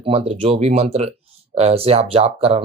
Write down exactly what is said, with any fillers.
मंत्र जो भी मंत्र से आप जाप कराना